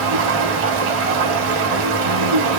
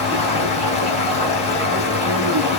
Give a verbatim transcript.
(no speech)